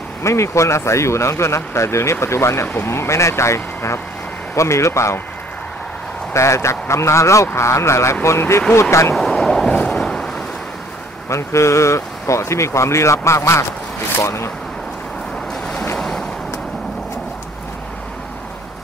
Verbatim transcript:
ไม่มีคนอาศัยอยู่นะเพื่อนนะแต่เดี๋ยวนี้ปัจจุบันเนี่ยผมไม่แน่ใจนะครับว่ามีหรือเปล่าแต่จากตำนานเล่าขานหลายๆคนที่พูดกันมันคือเกาะที่มีความลี้ลับมากๆอีกเกาะนึง